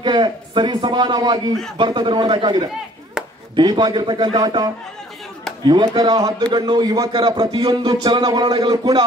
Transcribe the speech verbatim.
ಸರಿ ಸಮಾನವಾಗಿ ಬರ್ತದೆ ನೋಡಬೇಕಾಗಿದೆ. ಡೀಪ್ ಆಗಿರ್ತಕ್ಕಂಥ ಆಟ, ಯುವಕರ ಹದ್ದುಗಣ್ಣು, ಯುವಕರ ಪ್ರತಿಯೊಂದು ಚಲನವಲನಗಳು ಕೂಡ